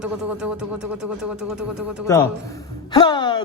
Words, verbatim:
자, 하나